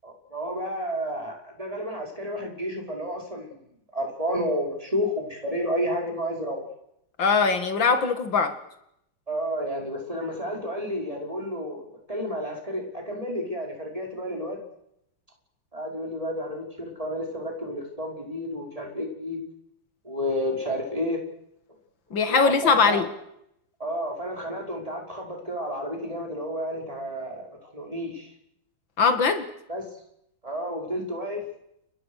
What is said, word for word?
هو بقى ده غالبا عسكري واخد جيشه، فاللي هو اصلا قرفان ومفشوخ ومش فارق له اي حاجه ان هو عايز يروح. اه يعني ولعوا كلكم في بعض. اه يعني بس لما سالته قال لي، يعني بقول له بتكلم على العسكري اكمل لك يعني، فرجعت بقى للواد قعد يقول لي بقى دي عربيه شركه وانا لسه مركب الاكسدام جديد ومش عارف ايه جديد ومش عارف ايه. بيحاول يصعب فانا عليك. اه فانا اتخنقت وقمت قعدت اخبط كده على عربيتي جامد، اللي هو يعني انت ه- ما تخنقنيش. اه بجد. بس اه وفضلت واقف